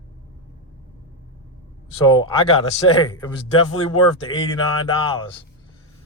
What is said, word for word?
So I got to say, it was definitely worth the eighty-nine dollars.